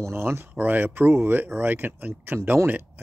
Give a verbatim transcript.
on, or I approve of it, or I can condone it.